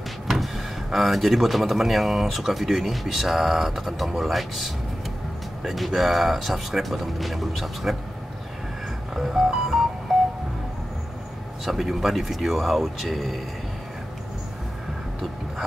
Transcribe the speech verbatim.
Uh, jadi buat teman-teman yang suka video ini bisa tekan tombol likes dan juga subscribe buat teman-teman yang belum subscribe. Uh, sampai jumpa di video H O C